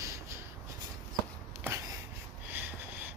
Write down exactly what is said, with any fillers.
(no speech)